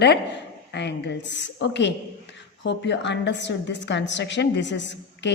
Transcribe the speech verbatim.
angles. Okay, hope you understood this construction. This is